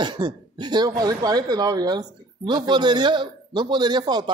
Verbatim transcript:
Eu fazer quarenta e nove anos, não poderia, não poderia faltar.